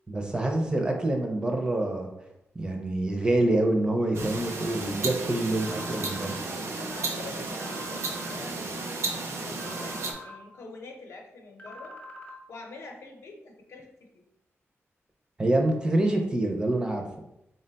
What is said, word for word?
بس حاسس الاكل من بره يعني غالي اوي ان هو يتعمل ويتجاب كل يوم اكل من بره. مكونات الاكل من بره واعملها في البيت هتتكلف كتير جدا. هي ما بتفرقش كتير، ده اللي انا عارفه.